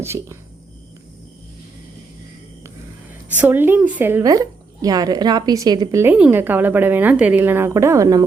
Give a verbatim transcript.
சொல்லின் செல்வர் யார்? ராபி சேதுப்பிள்ளை. நீங்கள் கவலைப்பட வேணாம், தெரியலனா கூட அவர் நமக்கு